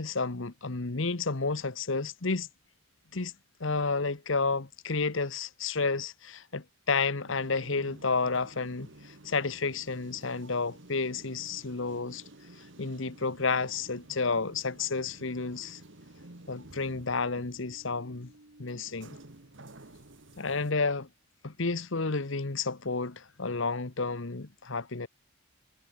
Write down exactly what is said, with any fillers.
some um, means some more success. This this uh, like uh, create a s- stress, a time and a health or often satisfactions and uh, pace is lost in the progress. Such uh, success feels uh, bring balance is um, missing, and uh, a peaceful living support a long term happiness.